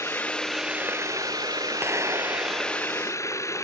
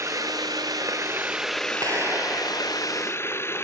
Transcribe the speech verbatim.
(no speech)